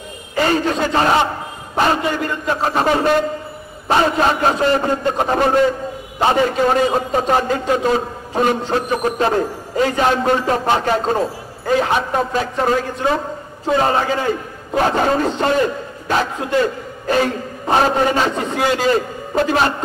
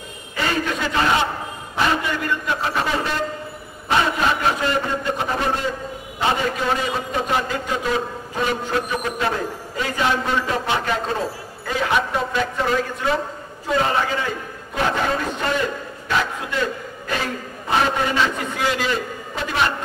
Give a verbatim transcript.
এই দেশে যারা ভারতের বিরুদ্ধে কথা বলবে, ভারতীয় আগ্রাসনের বিরুদ্ধে কথা বলবে, তাদেরকে অনেক অত্যাচার, নির্যাতন, জুলুম সহ্য করতে হবে। এই যে আঙ্গুলটা বাঁকা, এখনো এই হাতটা ফ্র্যাকচার হয়ে গেছিল, চোরা লাগে নাই। দু হাজার উনিশ সালে ডাকসুতে এই ভারতের এনআরসি সিএ নিয়ে প্রতিবাদ